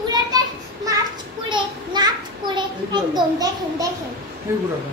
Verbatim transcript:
পুরাটা মাছ করে নাচ করে একদম দেখেন দেখেন